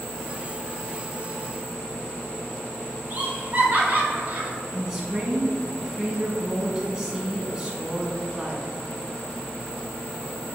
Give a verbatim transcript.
In the spring, the freezer rolled to the sea a swirl of flood.